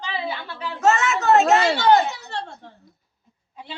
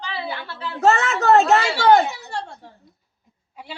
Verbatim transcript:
গলা কই গান কই